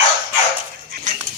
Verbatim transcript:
(no speech)